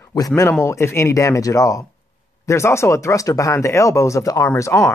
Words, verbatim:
with minimal, if any, damage at all. There's also a thruster behind the elbows of the armor's arm,